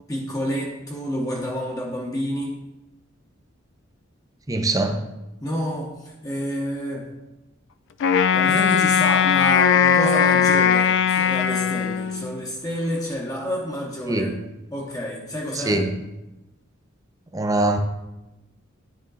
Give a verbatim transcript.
Piccoletto, lo guardavamo da bambini. Simpson. No, eh, praticamente ci sta una, una cosa maggiore sopra le stelle. Ci sono le stelle, c'è la E maggiore. Sì, Ok, sai cos'è? sì. Una